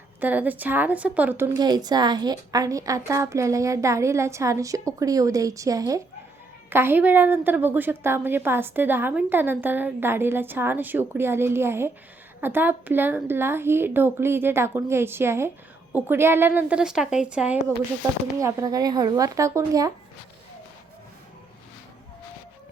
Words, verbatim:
तर आता छान असं परतून घ्यायचं आहे आणि आता आपल्याला या डाळीला छान अशी उकळी येऊ द्यायची आहे. काही वेळानंतर बघू शकता, म्हणजे पाच ते दहा मिनिटानंतर डाळीला छान अशी उकळी आलेली आहे. आता आपल्याला ही ढोकळी इथे टाकून घ्यायची आहे. उकळी आल्यानंतरच टाकायचं आहे. बघू शकता तुम्ही, या प्रकारे हळूवार टाकून घ्या.